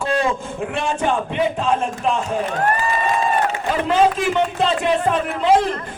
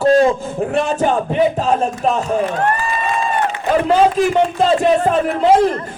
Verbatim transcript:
को राजा बेटा लगता है। और मां की ममता जैसा निर्मल